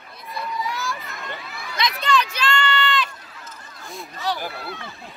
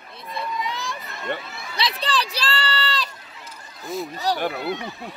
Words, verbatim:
Yep. Let's go, Jay! Ooh, you stutter. Ooh.